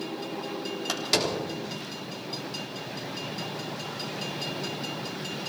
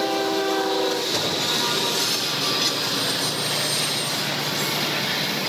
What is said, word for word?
(no speech)